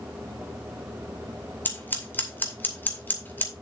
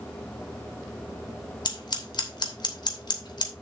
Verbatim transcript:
(no speech)